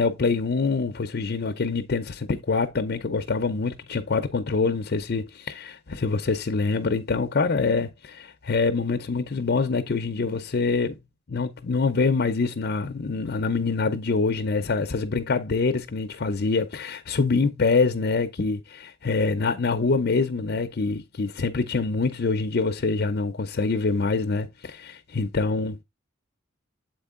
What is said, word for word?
O Play um, foi surgindo aquele Nintendo sessenta e quatro também, que eu gostava muito, que tinha quatro controles, não sei se, se você se lembra. Então, cara, é, é momentos muito bons, né? Que hoje em dia você não, não vê mais isso na, na, na meninada de hoje, né? Essa- essas brincadeiras que a gente fazia, subir em pés, né? Que é, na, na rua mesmo, né? Que, que sempre tinha muitos, e hoje em dia você já não consegue ver mais, né? Então.